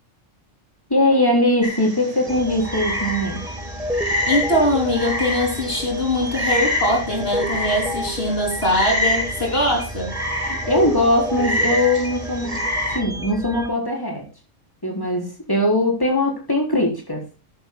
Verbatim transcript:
E aí, Alice, o que que você tem visto aí ultimamente? Então, amiga, eu tenho assistido muito Harry Potter, né? Eu tô reassistindo a saga. Você gosta? Eu gosto, mas eu não sou, muito- sim, não sou uma Potterhead. Eu, mas eu tenho, uma- tenho críticas.